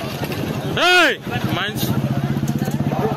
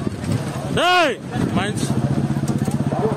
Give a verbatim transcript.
Hey, meinst